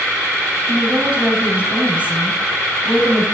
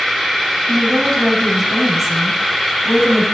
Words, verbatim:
And the world where he was born, you see, Wigan had